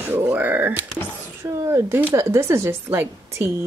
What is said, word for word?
Sure, sure. These are, this is just like tea.